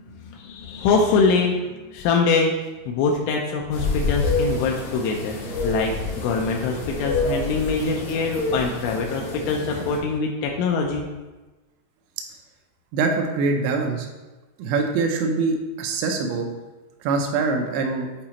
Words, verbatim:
Hopefully, someday both types of hospitals can work together, like government hospitals handling major care and private hospitals supporting with technology. That would create balance. Healthcare should be accessible, transparent, and